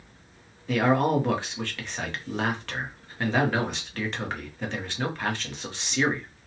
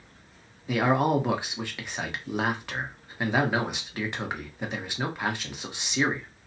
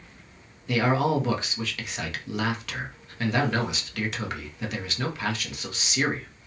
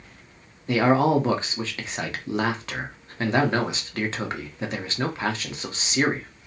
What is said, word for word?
They are all books which excite laughter, and thou knowest, dear Toby, that there is no passion so serious